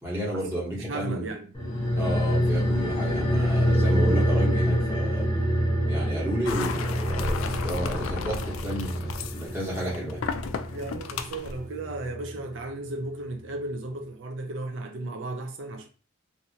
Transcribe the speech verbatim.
مليانة برضه أمريكا مش فعلًا. يعني. آه، آه، فيها كل حاجة. يعني أنا زي ما باقول لك قرايبي هناك ف يعني قالوا لي آه، ضبطت plan لكذا حاجة حلوة يعني. يا عم خلصانة لو كده يا باشا، تعالَ ننزل بكرة نتقابل نضبّط الحوار ده كده وإحنا قاعدين مع بعض أحسن عشان